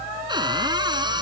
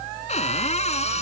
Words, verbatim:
(no speech)